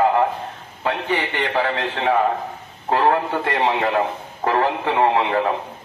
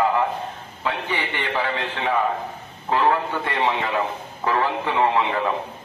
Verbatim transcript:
पंचेते परमेशना कुर्वन्तु ते मंगलम कुर्वन्तु नो मंगलम।